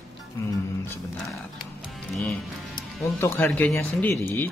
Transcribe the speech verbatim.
Hmm, sebentar. Nih, untuk harganya sendiri